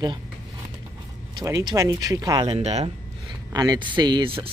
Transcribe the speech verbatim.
the twenty twenty-three calendar, and it says